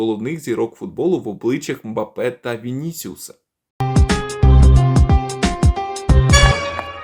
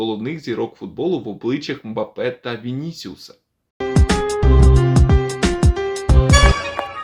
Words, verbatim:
головних зірок футболу в обличчях Мбаппе та Вінісіуса.